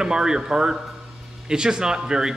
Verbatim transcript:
mar your part. It's just not very